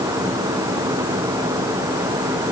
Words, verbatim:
(no speech)